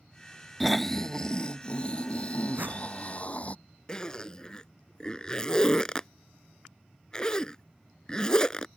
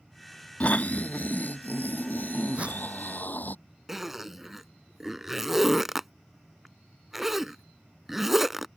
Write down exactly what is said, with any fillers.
(no speech)